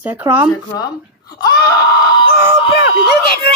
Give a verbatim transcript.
Zekrom. Zekrom. Oh, bro, you get